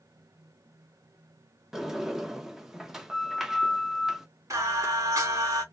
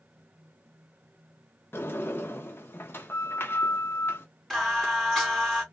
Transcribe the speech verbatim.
(no speech)